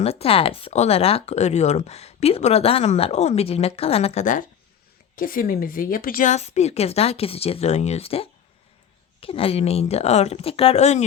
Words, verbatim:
ters olarak örüyorum. Biz burada hanımlar on bir ilmek kalana kadar kesimimizi yapacağız. Bir kez daha keseceğiz ön yüzde. Kenar ilmeğini de ördüm. Tekrar ön